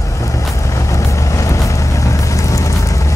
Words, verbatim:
(no speech)